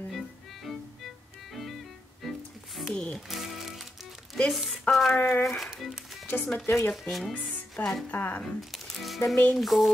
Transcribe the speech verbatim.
let's see. These are just material things, but um, the main goal